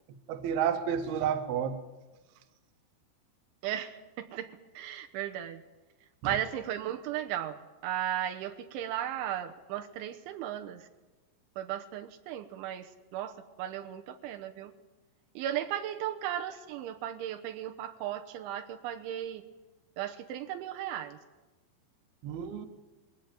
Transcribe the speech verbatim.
Pra tirar as pessoas da foto. É, verdade. Mas assim, foi muito legal. Aí eu fiquei lá umas três semanas. Foi bastante tempo, mas nossa, valeu muito a pena, viu? E eu nem paguei tão caro assim. Eu paguei, eu peguei um pacote lá que eu paguei, eu acho que trinta mil reais. Hum.